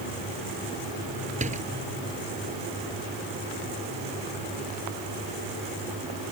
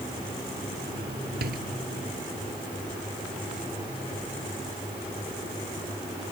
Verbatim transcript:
(no speech)